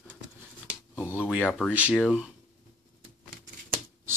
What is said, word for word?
Louis Aparicio.